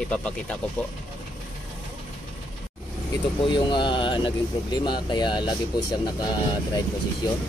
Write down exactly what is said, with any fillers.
Ipapakita ko po. Ito po yung uh, naging problema, kaya lagi po siyang naka-drive position.